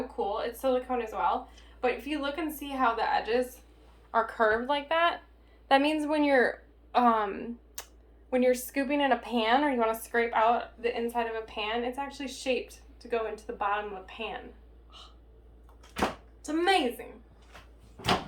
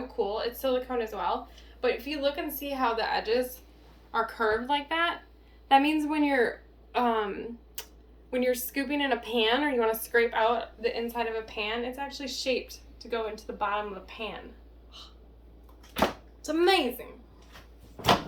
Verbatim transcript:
cool. It's silicone as well. But if you look and see how the edges are curved like that, that means when you're um when you're scooping in a pan or you want to scrape out the inside of a pan, it's actually shaped to go into the bottom of a pan. It's amazing.